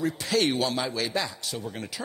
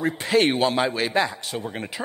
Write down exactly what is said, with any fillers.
repay you on my way back. So we're going to turn